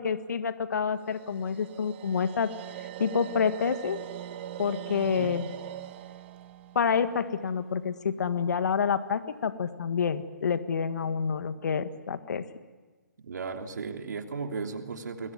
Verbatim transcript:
que sí me ha tocado hacer, como dices tú, como esa tipo pretesis, porque para ir practicando, porque sí, también ya a la hora de la práctica, pues también le piden a uno lo que es la tesis. Claro, sí. Y es como que son cursos de